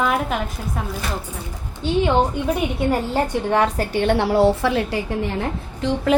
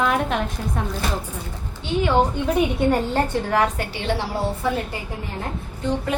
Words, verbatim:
ഒരുപാട് കളക്ഷൻസ് നമ്മുടെ ഷോപ്പിലുണ്ട്. ഈ ഇവിടെ ഇരിക്കുന്ന എല്ലാ ചുരിദാർ സെറ്റുകളും നമ്മൾ ഓഫറിൽ ഇട്ടേക്കുന്നതാണ്. Two plus